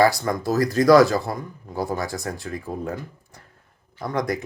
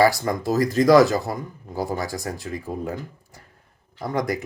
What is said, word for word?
batsman তৌহিদ হৃদয় যখন গত ম্যাচে সেঞ্চুরি করলেন, আমরা দেখলাম